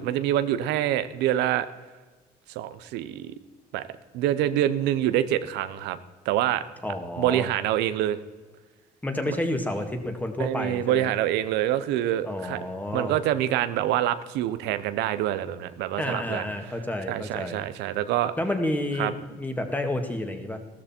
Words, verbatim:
มันจะมีวันหยุดให้เดือนละสองสี่แปดเดือนจะเดือนหนึ่งอยู่ได้เจ็ดครั้งครับแต่ว่าบริหารเอาเองเลยมันจะไม่ใช่อยู่เสาร์อาทิตย์เหมือนคนทั่วไปบริหารเอาเองเลยก็คือมันก็จะมีการแบบว่ารับคิวแทนกันได้ด้วยอะไรแบบนั้นแบบว่าสลับกันเข้าใจใช่ใช่ใช่ใช่แต่ก็แล้วมันมีมีแบบได้ โอ ที อะไรอย่างงี้ป่ะ